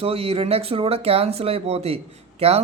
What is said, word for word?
So ఈ రెండు ఎక్స్లు కూడా క్యాన్సిల్ అయిపోతాయి. క్యాన్సిల్